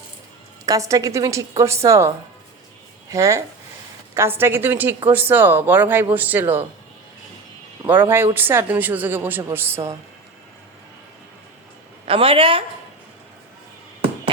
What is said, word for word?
কাজটা কি তুমি ঠিক করছো? হ্যাঁ, কাজটা কি তুমি ঠিক করছো? বড় ভাই বসছিল, বড় ভাই উঠছে আর তুমি সুযোগে বসে পড়ছো। আমারা